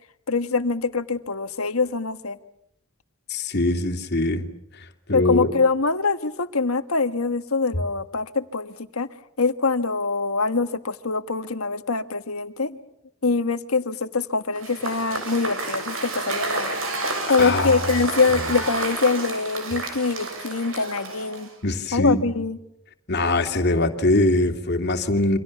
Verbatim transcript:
precisamente creo que por los sellos o no sé. Sí, sí, sí. Pero como que Pero lo más gracioso que me ha parecido de esto de la parte política es cuando Aldo se postuló por última vez para presidente y ves que sus estas conferencias eran muy divertidas, es que hasta salían memes. O ves que canción le parecía el de Vicky Clinton a Jean, algo sí. así. No, ese debate fue más un,